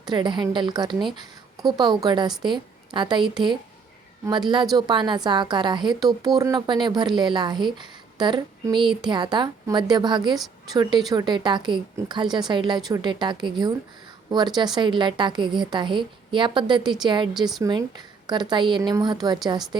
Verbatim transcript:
Thread handle करणे खूप अवघड असते. आता इथे मधला जो पानाचा आकार आहे तो पूर्णपणे भरलेला आहे, तर मी इथे आता मध्यभागीच छोटे छोटे टाके, खालच्या साईडला छोटे टाके घेऊन वरच्या साईडला टाके घेत आहे. या पद्धतीचे ॲडजस्टमेंट करता येणे महत्त्वाचे असते.